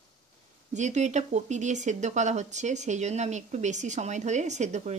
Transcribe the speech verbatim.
যেহেতু এটা কপি দিয়ে সেদ্ধ করা হচ্ছে সেই জন্য আমি একটু বেশি সময় ধরে সেদ্ধ করে